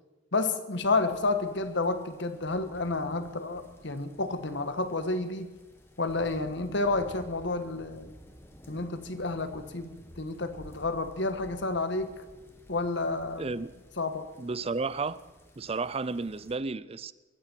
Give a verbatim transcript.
بس مش عارف ساعة الجد وقت الجد هل انا هقدر يعني اقدم على خطوة زي دي ولا ايه؟ يعني انت ايه رأيك؟ شايف موضوع ال- ان انت تسيب اهلك وتسيب دنيتك وتتغرب دي هل حاجة سهلة عليك ولا أم، صعبة؟ بصراحة بصراحة أنا بالنسبة لي